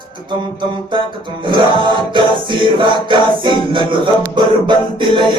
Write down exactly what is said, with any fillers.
Rakasi, rakasi, nanu rubber bantilaya.